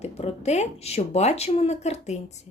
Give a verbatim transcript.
про те, що бачимо на картинці.